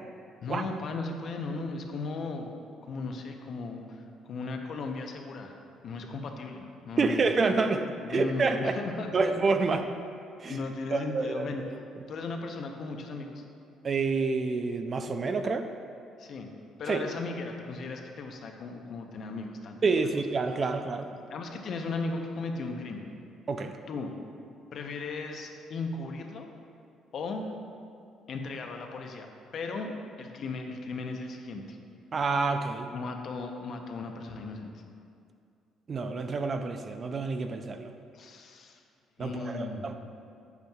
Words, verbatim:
No, pa, no se puede, no, no. Es como, como no sé, como, como una Colombia segura. No es compatible. No, no, no. No, no, no. No hay forma. No tiene sentido. Ven, tú eres una persona con muchos amigos. Eh, más o menos, creo. Sí, pero Sí, eres amiguera, ¿te consideras que te gusta como, como tener amigos tanto? sí, sí, claro, claro, claro. Digamos que tienes un amigo que cometió un crimen. Ok. ¿Tú prefieres encubrirlo o entregarlo a la policía? Pero el crimen, el crimen es el siguiente. Ah, ok. Mató, mató a una persona inocente. No, lo entrego a la policía, no tengo ni que pensarlo. No puedo, Mm, no.